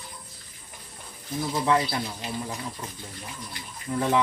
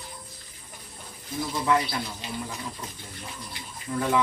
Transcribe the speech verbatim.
Nung babae ka no, kung malaki ang problema. Nung lalaki